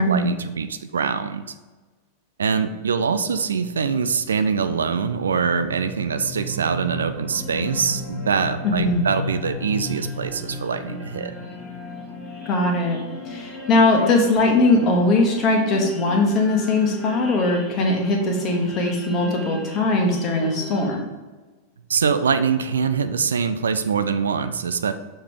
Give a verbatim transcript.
lightning to reach the ground. And you'll also see things standing alone or anything that sticks out in an open space that like Mhm. that'll be the easiest places for lightning to hit. Got it. Now, does lightning always strike just once in the same spot, or can it hit the same place multiple times during a storm? So lightning can hit the same place more than once, espe-